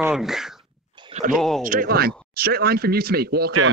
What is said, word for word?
wrong. Okay, no. Straight line. Straight line from you to me. Walk yeah. on.